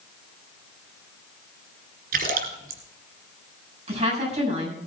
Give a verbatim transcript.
At half after nine.